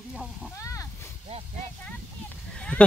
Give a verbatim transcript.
เดียวมา